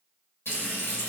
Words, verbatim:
(no speech)